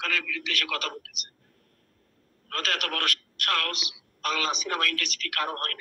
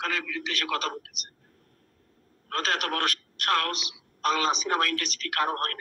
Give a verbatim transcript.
খানের বিরুদ্ধে এসে কথা বলতেছে। এত বড় সাহস বাংলা সিনেমা ইন্ডাস্ট্রি কারো হয় না।